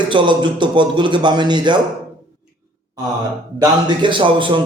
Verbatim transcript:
চলকযুক্ত পদগুলোকে বামে নিয়ে যাও আর ডান দিকে সহগ